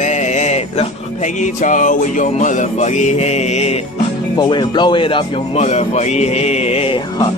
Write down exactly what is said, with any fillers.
Look, Peggy Cho with your motherfucking head. Blow it, blow it up your motherfucking head. Huh.